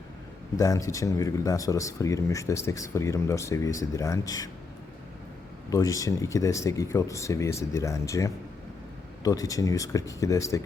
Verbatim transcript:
Dent için virgülden sonra sıfır virgül yirmi üç destek, sıfır virgül yirmi dört seviyesi direnç. Doge için iki destek, iki virgül otuz seviyesi direnci. D O T için yüz kırk iki destek,